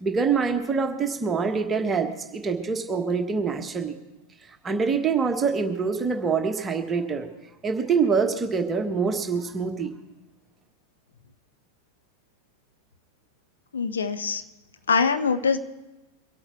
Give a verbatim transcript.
Being mindful of this small detail helps it reduce overeating naturally. Undereating also improves when the body is hydrated. Everything works together more so smoothly. Yes, I have noticed